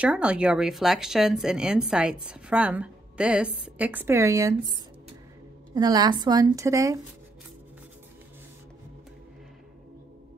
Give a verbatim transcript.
Journal your reflections and insights from this experience. And the last one today.